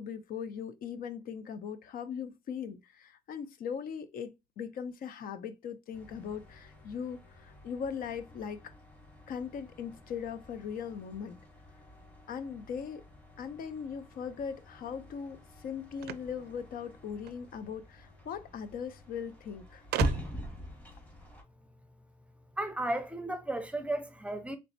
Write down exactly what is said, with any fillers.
before you even think about how you feel, and slowly it becomes a habit to think about you your life like content instead of a real moment, and they and then you forget how to simply live without worrying about what others will think. And I think the pressure gets heavy